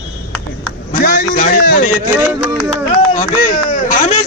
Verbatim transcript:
गाड़ी थोड़ी है तेरी अबे